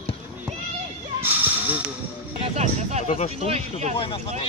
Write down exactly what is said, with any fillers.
Назад, назад, за спиной, Илья.